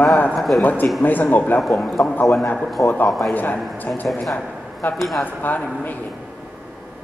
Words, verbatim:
ว่าถ้าเกิดว่าจิตไม่สงบแล้วผมต้องภาวนาพุทโธต่อไปอย่างนั้นใช่ใช่ไหมครับถ้าพิจารณาสภาวะเนี่ยมันไม่เห็น